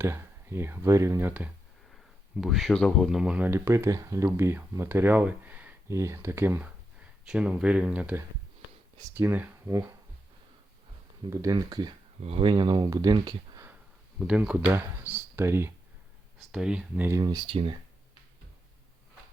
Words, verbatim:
виходити і вирівняти. Бо що завгодно можна ліпити, любі матеріали, і таким чином вирівняти стіни у будинку, глиняному будинку, будинку, де старі, старі нерівні стіни.